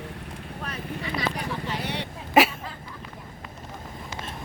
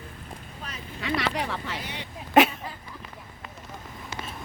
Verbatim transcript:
อันน้าไปบอกไผ่